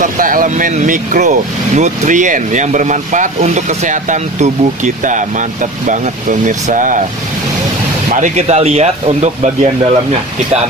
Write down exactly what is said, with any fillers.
serta elemen mikronutrien yang bermanfaat untuk kesehatan tubuh kita. Mantap banget pemirsa. Mari kita lihat untuk bagian dalamnya. Kita